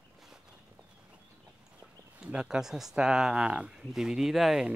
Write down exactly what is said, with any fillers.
La casa está dividida en